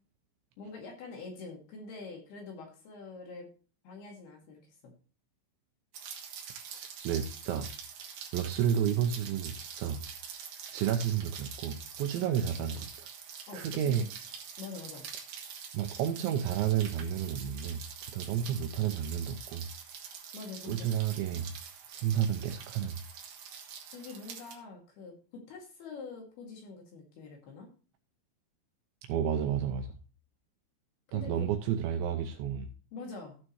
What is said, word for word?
뭔가 약간의 애증. 근데 그래도 막스를 방해하진 않았으면 좋겠어. 네, 진짜 럭스를도 이번 시즌 진짜 지난 시즌도 그렇고 꾸준하게 잘하는 것 같아. 어, 크게 맞아 맞아. 막 엄청 잘하는 장면은 없는데 그렇다고 엄청 못하는 장면도 없고 맞아 진짜. 꾸준하게 심사를 계속하는. 이게 뭔가 그 보타스 포지션 같은 느낌이랄까나? 어, 맞아 맞아 맞아. 딱 근데 그 넘버 투 드라이버 하기 좋은. 맞아.